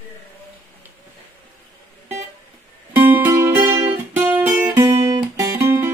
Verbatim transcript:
(no speech)